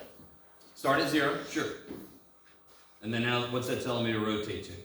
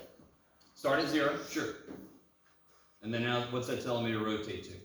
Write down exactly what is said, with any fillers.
Start at zero, sure. And then now, what's that telling me to rotate to?